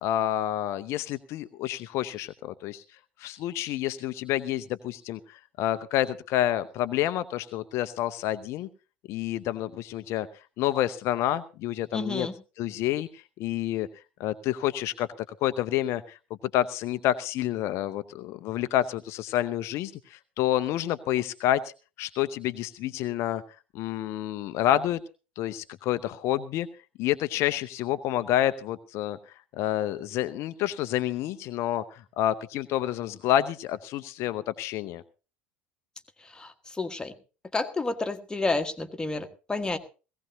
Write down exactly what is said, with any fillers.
а, если ты очень хочешь этого. То есть в случае, если у тебя есть, допустим, а, какая-то такая проблема, то, что вот ты остался один, и там, допустим, у тебя новая страна, где у тебя там нет Мгм. друзей, и, э, ты хочешь как-то какое-то время попытаться не так сильно, э, вот, вовлекаться в эту социальную жизнь, то нужно поискать, что тебе действительно, м, радует, то есть какое-то хобби. И это чаще всего помогает вот, э, э, за не то что заменить, но, а, каким-то образом сгладить отсутствие вот общения. Слушай, а как ты вот разделяешь, например, понятие